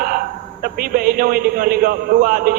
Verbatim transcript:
tepi be ino ini dengan liga dua